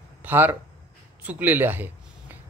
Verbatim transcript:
फार चुकलेले आहे.